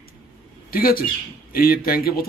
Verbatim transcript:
ঠিক আছে, এই ট্যাঙ্কে